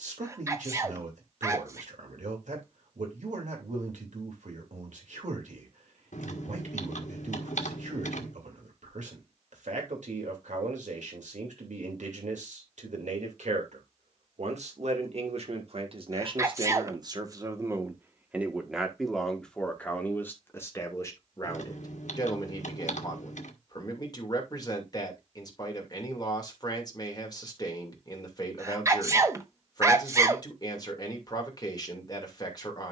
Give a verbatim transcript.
Scrappy, just know Don't worry, Mister Armadale, that what you are not willing to do for your own security, you might be willing to do for the security of another person. The faculty of colonization seems to be indigenous to the native character. Once let an Englishman plant his national standard on the surface of the moon, and it would not be long before a colony was established round it. Gentlemen, he began haughtily, permit me to represent that, in spite of any loss France may have sustained in the fate of Algeria, France is ready to answer any provocation that affects her honor.